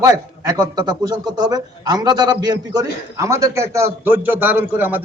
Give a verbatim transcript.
Wife একত্রতা পোষণ করতে হবে। আমরা যারা বিএনপি করি আমাদেরকে একটা ধৈর্য ধারণ করে আমাদের